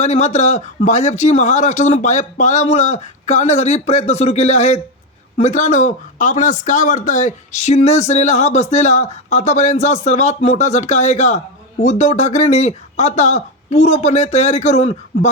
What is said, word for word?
आणि मात्र भाजपची महाराष्ट्रातून पाय पाळामुळं काढण्यासाठी प्रयत्न सुरू केले आहेत. मित्रांनो, आपणास काय वाटतंय, शिंदे सेनेला हा बसलेला आतापर्यंतचा सर्वात मोठा झटका आहे का? उद्धव ठाकरेंनी आता पूर्वपणे तयारी करून